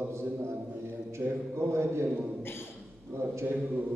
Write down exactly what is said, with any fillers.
Známe Čech, kolegiem Čech